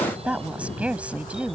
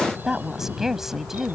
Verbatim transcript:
That will scarcely do.